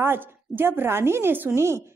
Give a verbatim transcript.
आज जब रानी ने सुनी